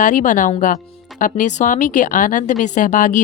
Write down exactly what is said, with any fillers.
बनाऊंगा। अपने स्वामी के आनंद में सहभागी